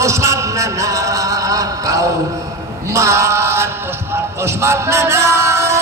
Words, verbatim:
Martos magnanakaw, Martos, Martos magnanakaw.